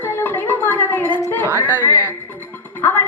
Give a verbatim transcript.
தெய்வமானதை எடுத்து அவனை